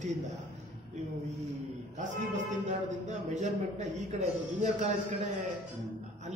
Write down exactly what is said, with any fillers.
ಈ ಖಾಸಗಿ ಬಸ್ ನಿಲ್ದಾಣದಿಂದ ಮೆಜರ್ಮೆಂಟ್ ನ ಈ ಕಡೆ ಜೂನಿಯರ್ ಕಾಲೇಜ್ ಕಡೆ